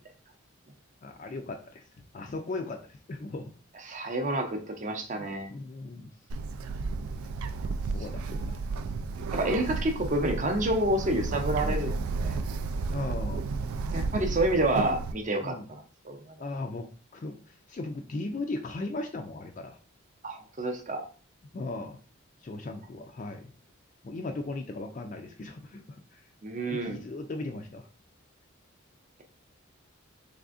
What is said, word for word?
みたいな。あ, あれ良かったです。あそこ良かったです。もう最後のはグッときましたね。うん、そうだそうだ。だから映画って結構こういうふうに感情をすごい揺さぶられるので、うん、やっぱりそういう意味では見てよかった。ああ、僕、しかも僕 ディーブイディー 買いましたもん、あれから。あ、本当ですか。うん、ショーシャンクは。はい。もう今どこに行ったか分かんないですけど、うんずーっと見てました。